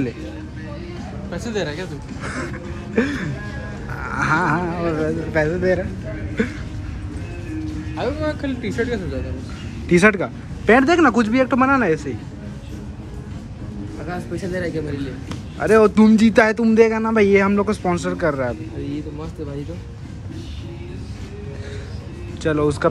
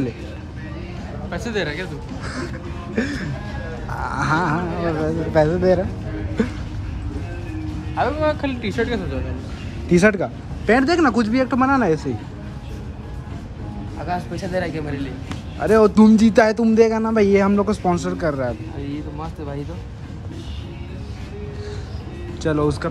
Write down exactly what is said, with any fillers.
पैसे दे रहा है क्या तू? हाँ हाँ पैसे दे रहा है। अरे मैं खाली टी शर्ट का सोचा था। टी शर्ट का पैंट देख ना, कुछ भी एक तो बनाना ऐसे ही। आकाश पैसा दे रहा है क्या मेरे लिए? अरे वो तुम जीता है तुम देगा ना भाई, ये हम लोग को स्पॉन्सर कर रहा है अभी। अरे ये तो मस्त है भाई। तो चलो उसका